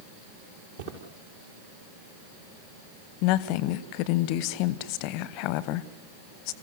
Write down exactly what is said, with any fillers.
Nothing could induce him to stay out, however.